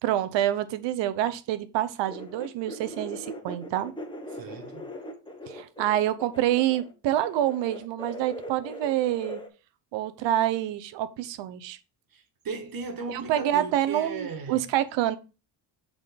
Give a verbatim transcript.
Pronto, aí eu vou te dizer, eu gastei de passagem dois mil seiscentos e cinquenta. Certo. Aí eu comprei pela Gol mesmo, mas daí tu pode ver outras opções. Tem, tem até um Eu peguei aplicativo até que no o é. Skycan.